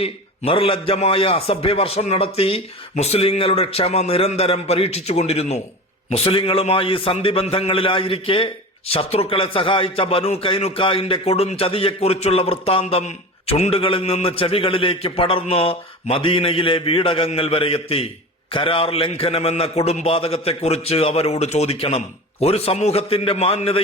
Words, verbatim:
നിർലജ്ജമായ അസഭ്യവർഷം നടത്തി മുസ്ലിങ്ങളുടെ ക്ഷമ നിരന്തരം പരീക്ഷിച്ചു കൊണ്ടിരുന്നു. മുസ്ലിങ്ങളുമായി സന്ധിബന്ധങ്ങളിലായിരിക്കെ ശത്രുക്കളെ സഹായിച്ച ബനു കൈനുക്കായിന്റെ കൊടും ചതിയെക്കുറിച്ചുള്ള വൃത്താന്തം ചുണ്ടുകളിൽ നിന്ന് ചെവികളിലേക്ക് പടർന്ന് മദീനയിലെ വീടകങ്ങൾ വരെ എത്തി. കരാർ ലംഘനമെന്ന കൊടുംപാതകത്തെക്കുറിച്ച് അവരോട് ചോദിക്കണം. ഒരു സമൂഹത്തിന്റെ മാന്യത